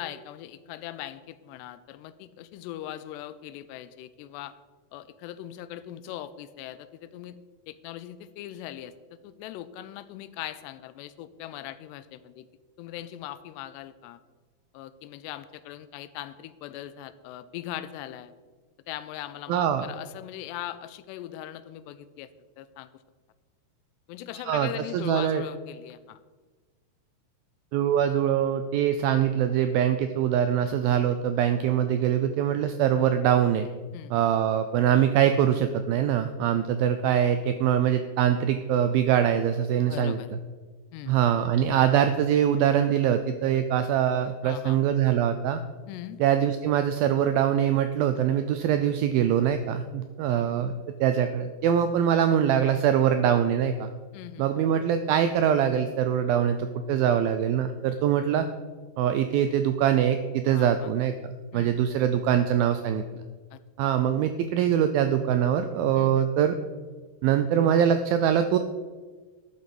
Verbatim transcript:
आहे का? म्हणजे एखाद्या बँकेत म्हणा, तर मग ती कशी जुळवाजुळव केली पाहिजे किंवा अ, एखादं तुमच्याकडे तुमचं ऑफिस आहे, तर तिथे तुम्ही टेक्नॉलॉजी तिथे फेल झाली असेल, तर तिथल्या लोकांना तुम्ही काय सांगाल? म्हणजे सोप्या मराठी भाषेमध्ये, की तुम्ही त्यांची माफी मागाल का? अ, की म्हणजे आमच्याकडून काही तांत्रिक बदल झा अ, बिघाड झालाय, तर त्यामुळे आम्हाला माफ करा. हां, असं म्हणजे ह्या अशी काही उदाहरणं तुम्ही बघितली असेल, तर सांगू शकता? म्हणजे हां, कशाप्रकारे त्यांनी तसं झालंय. जुळवाजुळव केली आहे? हां. जुळवा-जुळव ते सांगितलं जे बँकेचं उदाहरण असं झालं होतं. बँकेमध्ये गेलो की ते म्हटलं सर्व्हर डाउन आहे. हं. अ, पण आम्ही काही करू शकत नाही ना. आमचं तर काय आहे टेक्नॉ म्हणजे तांत्रिक अ, बिघाड आहे जसं त्यांनी बरोबर. सांगितलं. हं. हां आणि आधारचं जे उदाहरण दिलं तिथं एक असा हां, हां. प्रसंग झाला होता. हं. त्या दिवशी माझं सर्व्हर डाउन आहे म्हटलं होतं आणि मी दुसऱ्या दिवशी गेलो नाही का अ, त्याच्याकडे. तेव्हा पण मला म्हणू लागला सर्व्हर डाउन आहे नाही का. हं, हं. मग मी म्हटलं, "काय करावं लागेल सर्व्हर डाउन आहे तर कुठे जावं लागेल ना?" तर तो म्हटला, "अ, इथे-इथे दुकान आहे एक तिथे हां, जा हां. नाही का. हं. म्हणजे दुसऱ्या दुकानचं नाव सांगितलं. अच्छा. हां, मग मी तिकडे गेलो त्या दुकानावर हं, हं. अ, तर नंतर माझ्या लक्षात आलं तो